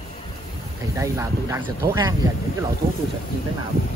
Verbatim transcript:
Thì đây là tôi đang xịt thuốc ha. Giờ những cái loại thuốc tôi xịt như thế nào